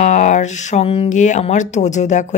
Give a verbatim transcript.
আর সঙ্গে আমার তোজো দেখো